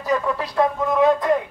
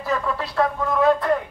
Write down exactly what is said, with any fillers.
যে প্রতিষ্ঠানগুলো রয়েছে